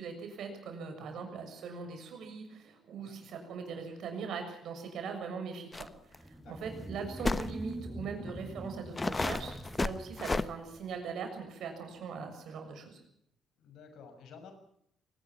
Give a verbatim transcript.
a été faite, comme euh, par exemple là, seulement des souris, ou si ça promet des résultats miracles. Dans ces cas-là, vraiment méfie-toi. En fait, l'absence de limite ou même de référence à d'autres recherches, ça aussi, ça va être un signal d'alerte, donc fais attention à ce genre de choses. D'accord. Et Jean-Marc ?